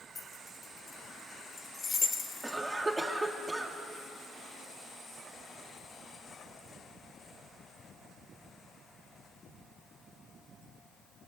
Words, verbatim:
(no speech)